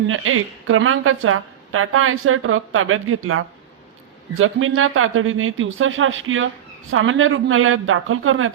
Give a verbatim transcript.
एक क्रमांकाचा Tata IISER truck ताब्यात घेतला. जखमींना तातडीने तिवसा शासकीय सामान्य रुग्णालयात दाखल करण्यात